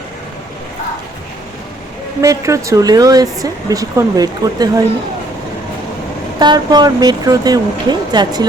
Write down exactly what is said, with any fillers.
Metro চলেও এসছে, বেশিক্ষণ ওয়েট করতে হয়নি। তারপর মেট্রোতে উঠে যাচ্ছিলাম